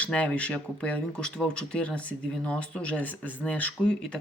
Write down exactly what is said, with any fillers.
Вишневий, що я купила, він коштував чотирнадцять дев'яносто вже з знижкою, і так